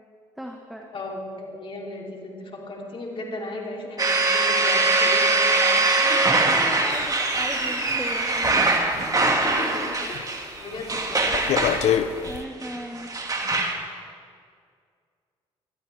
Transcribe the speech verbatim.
تحفة. آه، كانت أيام لذيذة، أنتِ فكّرتيني بجد أنا عايزة أعيش الحاجات دي تاني دلوقتي في العيد. عايزة أشوف. بجد Yeah, that too. وأنا كمان.